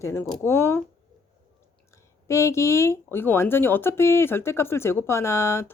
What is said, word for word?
되는 거고, 빼기 어, 이거 완전히 어차피 절대값을 제곱하나